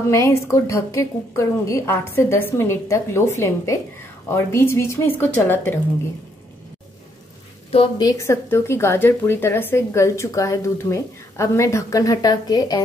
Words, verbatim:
मैं इसको ढक के कुक करूंगी आठ से दस मिनट तक लो फ्लेम पे, और बीच बीच में इसको चलाते रहूंगी। तो आप देख सकते हो कि गाजर पूरी तरह से गल चुका है दूध में। अब मैं ढक्कन हटा के